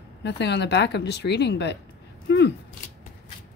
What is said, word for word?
Nothing on the back, I'm just reading, but hmm.